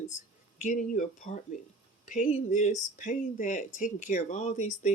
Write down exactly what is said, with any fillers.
getting you an apartment, paying this, paying that, taking care of all these things.